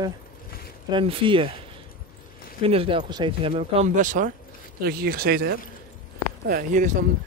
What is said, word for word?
ren vier. Ik weet niet of ik daar heb gezeten heb, maar ik kan best hoor. Dat ik hier gezeten heb. Oh ja, hier is dan